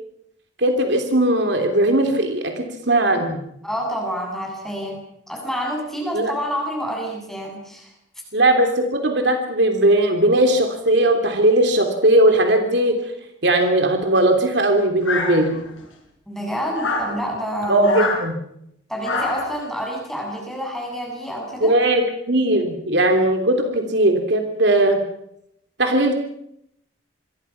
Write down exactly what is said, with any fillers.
كاتب اسمه ابراهيم الفقي، اكيد تسمعي عنه. اه طبعا عارفاه، اسمع عنه كتير بس لا طبعا عمري ما قريت يعني. لا، بس الكتب بتاعت ب- ب- بناء الشخصيه وتحليل الشخصيه والحاجات دي يعني هتبقى لطيفه قوي بالنسبه لي. بجد؟ طب لا ده. اه جدا. طب انتي اصلا قريتي قبل كده حاجة ليه او كده؟ يا كتير يعني، كتب كتير كانت، آه، تحليل